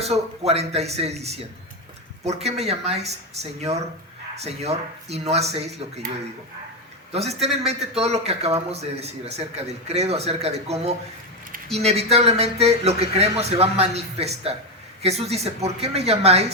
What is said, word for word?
Verso cuarenta y seis diciendo: ¿por qué me llamáis Señor, Señor, y no hacéis lo que yo digo? Entonces ten en mente todo lo que acabamos de decir acerca del credo, acerca de cómo inevitablemente lo que creemos se va a manifestar. Jesús dice: ¿por qué me llamáis